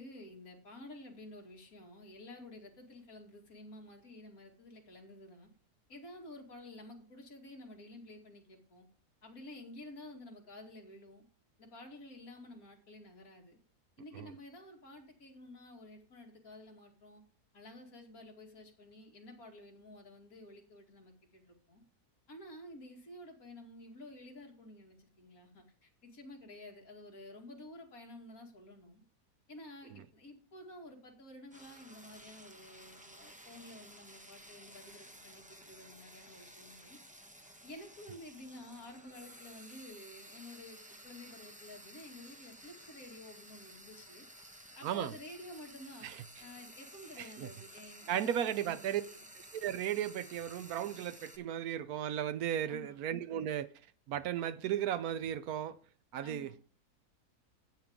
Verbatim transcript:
இந்த பாடல் அப்படின்ற ஒரு விஷயம் எல்லாருடைய ரத்தத்தில் கலந்தது சினிமா மாதிரி நம்ம ரத்தத்தில் கலந்தது தான். ஏதாவது ஒரு பாடல் நமக்கு பிடிச்சதே நம்ம டெய்லியும் ப்ளே பண்ணி கேட்போம். அப்படிலாம் எங்கே இருந்தாலும் வந்து நம்ம காதில் விழும். இந்த பாடல்கள் இல்லாமல் நம்ம நாட்களே நகராது. இன்னைக்கு ம். நம்ம ஏதாவது ஒரு பாட்டு கேட்கணும்னா ஒரு ஹெட்ஃபோன் எடுத்து காதில் மாட்டுறோம். அழகா சர்ச் பாரில் போய் சர்ச் பண்ணி என்ன பாடல் வேணுமோ அதை வந்து ஒலிக்க விட்டு நம்ம கேட்டுட்டு இருக்கோம். ஆனா இந்த இசையோட பயணம் இவ்வளோ எளிதா இருக்கும்னு நீங்க நினைச்சிருக்கீங்களா? நிச்சயமா கிடையாது. அது ஒரு ரொம்ப தூர பயணம்னு தான் சொல்லணும். ஏன்னா, ம்ஹ்ம். இப் இப்போதான் ஒரு பத்து வருடங்களா இந்த மாதிரியான ஒரு அ ஃபோன்ல வந்து நம்ம பாட்டு வந்து பதிவிறக்கம் பண்ணி கேட்கறது இந்த மாதிரியான ஒரு விஷயங்கள். எனக்கு வந்து எப்படின்னா, ஆரம்ப காலத்துல வந்து என்னோட குழந்தை பருவத்துல அப்படின்னா, எங்க வீட்ல பிலிப்ஸ் ரேடியோ அப்படின்னு ஒண்ணு இருந்துச்சு. அப்போ ஆமா. அது ரேடியோ மட்டும் தான். அ எஃப்எம் கிடையாது அது. எ கண்டிப்பா, கண்டிப்பா. தெரியும். பெட்டியில ரேடியோ பெட்டி வரும். ப்ரவுன் கலர் பெட்டி மாதிரி இருக்கும். அதுல வந்து ரெ ஆமா, ரெண்டு, மூணு பட்டன் மாரி திருகுறா மாதிரி இருக்கும். அது ஆமா.